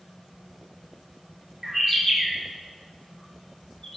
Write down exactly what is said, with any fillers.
(no speech)